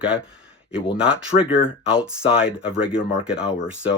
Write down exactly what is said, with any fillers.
okay? It will not trigger outside of regular market hours. So